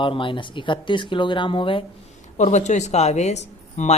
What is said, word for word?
और माइनस इकतीस किलोग्राम हो गए। और बच्चों इसका आवेश